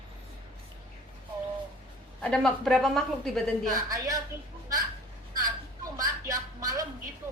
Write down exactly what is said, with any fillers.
Oh. Ada berapa makhluk di badan dia? Nah, ayah gitu, Mbak. Nah, itu Mbak, tiap malam gitu.